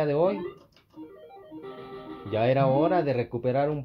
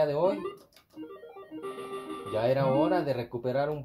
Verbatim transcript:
de hoy. Ya era hora de recuperar un